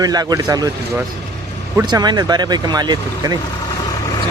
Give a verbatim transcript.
लागवडी चालू होती बस पुढच्या महिन्यात बऱ्यापैकी माल येतील का नाही.